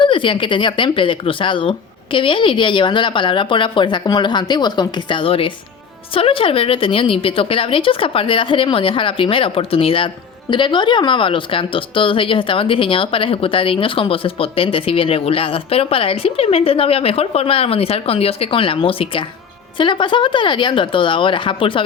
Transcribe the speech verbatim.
Todos decían que tenía temple de cruzado, que bien iría llevando la palabra por la fuerza como los antiguos conquistadores. Solo Charbel tenía un ímpetu que le habría hecho escapar de las ceremonias a la primera oportunidad. Gregorio amaba los cantos, todos ellos estaban diseñados para ejecutar himnos con voces potentes y bien reguladas, pero para él simplemente no había mejor forma de armonizar con Dios que con la música. Se la pasaba tarareando a toda hora, a pulso